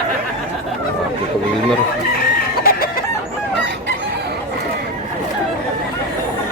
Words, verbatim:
Joko Wilmer.